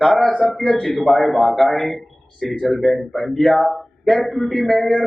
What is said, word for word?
ધારાસભ્ય Jitubhai Vaghani, Sejalben Pandya, deputy mayor